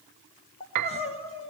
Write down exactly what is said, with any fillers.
(no speech)